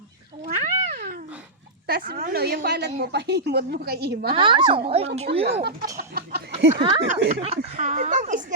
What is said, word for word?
Wow! Tapos ano, yung palad mo, pahimod mo kay Ima. Oh, it's cute. Oh,